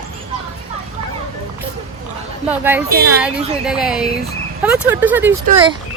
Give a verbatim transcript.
बघायचे नाही दिसत गाईस. हा छोटूसा दिसतोय.